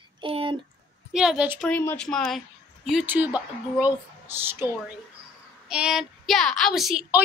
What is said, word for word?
And yeah, that's pretty much my YouTube growth story. And yeah, I will see all